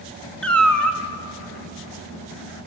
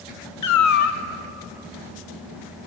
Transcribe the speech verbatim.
(no speech)